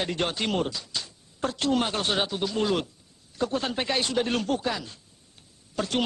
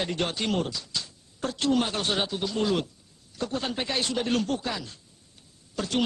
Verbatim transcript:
di Jawa Timur. Percuma kalau saudara tutup mulut. Kekuatan P K I sudah dilumpuhkan. Percuma.